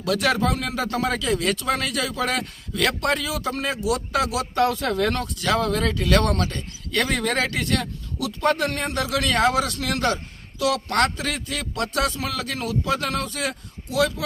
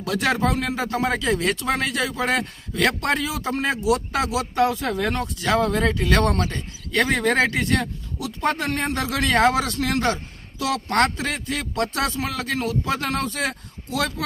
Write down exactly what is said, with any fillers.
બજાર ભાવની અંદર તમારે ક્યાંય વેચવા નહીં જવી પડે, વેપારીઓ તમને ગોતતા ગોતતા આવશે વેનોક્સ જાવા વેરાયટી લેવા માટે. એવી વેરાયટી છે. ઉત્પાદનની અંદર ગણી આ વર્ષની અંદર તો પાંત્રીસ થી પચાસ મણ લગીનું ઉત્પાદન આવશે. કોઈ પણ